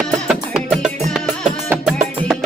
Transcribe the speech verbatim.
(no speech)